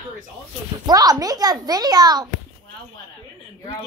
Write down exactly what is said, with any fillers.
Bro, make a video. Well, whatever. You're